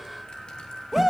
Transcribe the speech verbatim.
Woo!